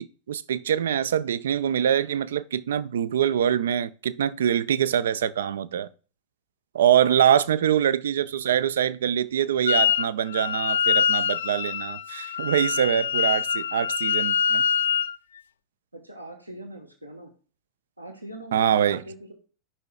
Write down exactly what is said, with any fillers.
उस पिक्चर में ऐसा देखने को मिला है कि मतलब कितना ब्रूटल वर्ल्ड में कितना क्रुएल्टी के साथ ऐसा काम होता है। और लास्ट में फिर वो लड़की जब सुसाइड उसाइड कर लेती है तो वही आत्मा बन जाना, फिर अपना बदला लेना, वही सब है पूरा आठ सी, आठ सीजन में। अच्छा आठ सीजन है उसके, है ना? आठ सीजन हो गए हाँ क्या भाई। स्टार्ट हुए तो?